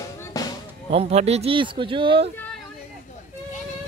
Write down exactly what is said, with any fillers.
Om Fadiji, setuju?